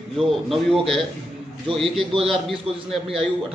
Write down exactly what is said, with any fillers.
जो नवयुवक है, जो एक एक दो हजार बीस को जिसने अपनी आयु